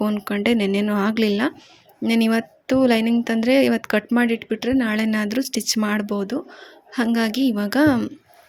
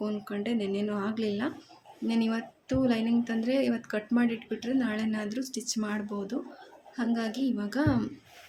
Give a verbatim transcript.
ಅಂದ್ಕೊಂಡೆ, ನೆನ್ನೆನೂ ಆಗಲಿಲ್ಲ. ನಾನು ಇವತ್ತು ಲೈನಿಂಗ್ ತಂದರೆ ಇವತ್ತು ಕಟ್ ಮಾಡಿ ಇಟ್ಬಿಟ್ರೆ ನಾಳೆನಾದರೂ ಸ್ಟಿಚ್ ಮಾಡ್ಬೋದು. ಹಾಗಾಗಿ ಇವಾಗ